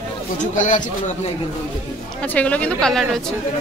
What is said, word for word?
প্রচুর কালার আছে, কোনো আপনি একদম। আচ্ছা, এগুলো কিন্তু কালার রয়েছে।